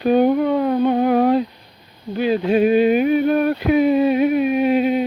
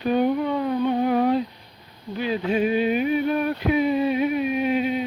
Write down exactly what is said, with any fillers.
আমায় বেঁধে রাখে।